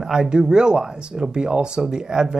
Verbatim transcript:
I do realize it'll be also the advent